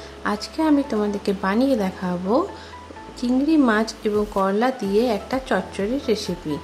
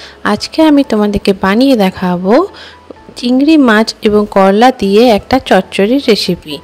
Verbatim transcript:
আজকে আমি তোমাদেরকে বানিয়ে দেখাবো চিংড়ি মাছ এবং করলা দিয়ে একটা চচ্চড়ির রেসিপি।